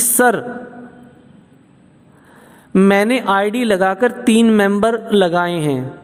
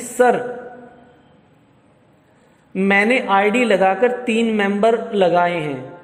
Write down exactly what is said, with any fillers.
sir मैंने ID लगाकर तीन मेंबर लगाए हैं,